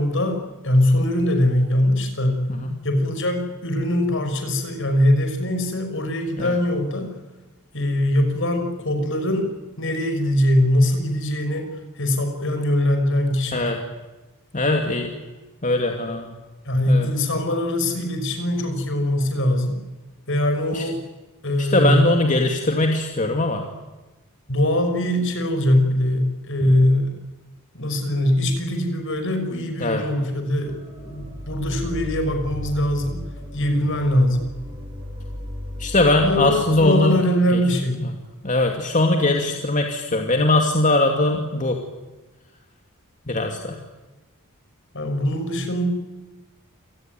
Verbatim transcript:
da yani son ürün de demek yanlış da Hı hı. yapılacak ürünün parçası yani hedef neyse oraya giden evet. yolda e, yapılan kodların nereye gideceğini, nasıl gideceğini hesaplayan, yönlendiren kişi. Evet. Evet, iyi. Öyle. Ha. Yani evet. insanlar arası iletişimin çok iyi olması lazım. Ve yani o işte, e, işte ben de onu geliştirmek istiyorum ama doğal bir şey olacak bir de e, nasıl denir? İçgüdü gibi böyle bu iyi bir evet. ürün olmuş ya da burada şu veriye bakmamız lazım diyebilmen lazım. İşte ben yani aslında onu önemli bir şey. Evet, işte onu geliştirmek istiyorum. Benim aslında aradığım bu. Biraz da. Yani bunun dışında